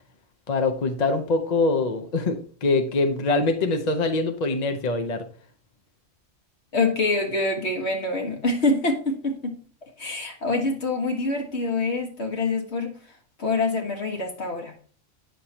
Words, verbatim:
para ocultar un poco que, que realmente me está saliendo por inercia bailar. Ok, ok, ok, bueno, bueno. Oye, estuvo muy divertido esto. Gracias por, por hacerme reír hasta ahora.